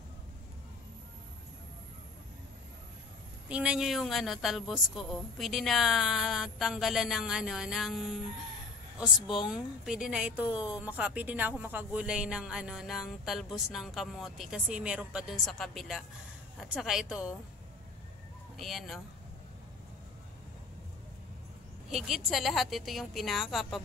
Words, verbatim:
Tingnan nyo yung ano, talbos ko, oh. Pwede na tanggalan ng ano, ng usbong. Pwede na ito, maka, pwede na ako makagulay ng ano, ng talbos ng kamote kasi meron pa dun sa kabila. At saka ito, ayan, oh. Higit sa lahat, ito yung pinaka